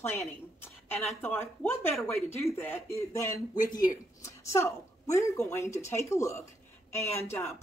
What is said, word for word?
planning. And I thought, what better way to do that than with you? So we're going to take a look and uh,